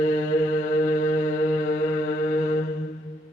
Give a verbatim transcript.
Uh...